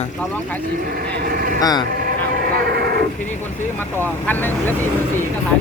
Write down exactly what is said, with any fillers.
เราลองขายสี่หมื่นแม่อ่าทีนี้คนซื้อมาต่อพันหนึ่งแล้วสี่หมื่นสี่ก็ขาย